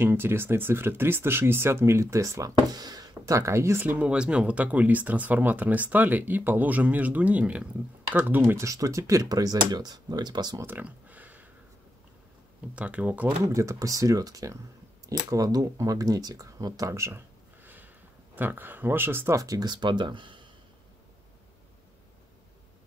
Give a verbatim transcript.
Очень интересные цифры. триста шестьдесят миллитесла. Так, а если мы возьмем вот такой лист трансформаторной стали и положим между ними, как думаете, что теперь произойдет? Давайте посмотрим. Вот так его кладу где-то посередке. И кладу магнитик. Вот так же. Так, ваши ставки, господа.